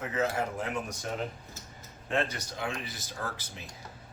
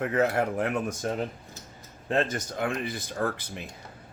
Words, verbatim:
figure out how to land on the seven. That just, I mean, it just irks me.